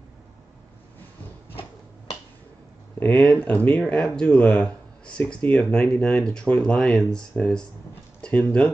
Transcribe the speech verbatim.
And Amir Abdullah, sixty of ninety-nine Detroit Lions. That is Tim Duncan.